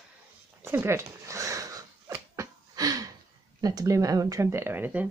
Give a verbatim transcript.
So good. Not to blow my own trumpet or anything.